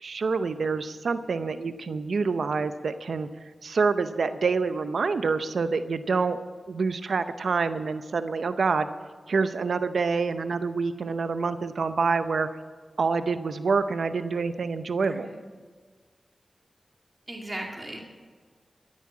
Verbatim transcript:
surely there's something that you can utilize that can serve as that daily reminder so that you don't lose track of time and then suddenly, oh God, here's another day and another week and another month has gone by where all I did was work and I didn't do anything enjoyable. Exactly.